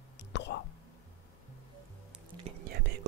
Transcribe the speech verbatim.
trois. Il n'y avait